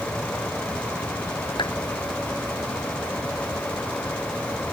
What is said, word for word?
(no speech)